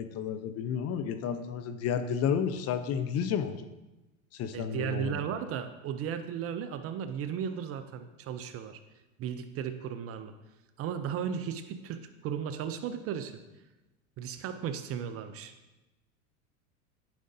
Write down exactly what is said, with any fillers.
G T A'larda bilmiyorum ama G T A altıda mesela diğer diller olmuş. Sadece İngilizce mi olacak? E, diğer diller var da o diğer dillerle adamlar yirmi yıldır zaten çalışıyorlar. Bildikleri kurumlarla. Ama daha önce hiçbir Türk kurumla çalışmadıkları için riske atmak istemiyorlarmış.